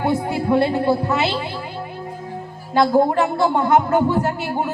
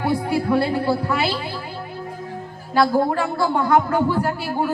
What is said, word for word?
উপস্থিত হলেন কোথায় না গৌরাঙ্গ মহাপ্রভু যাকে গুরু